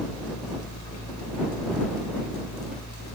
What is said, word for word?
(no speech)